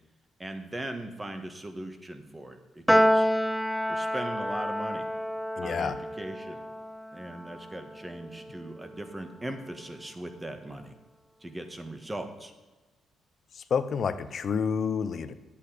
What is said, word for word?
and then find a solution for it, because we're spending a lot of money on yeah. education, and that's got to change to a different emphasis with that money to get some results. Spoken like a true leader.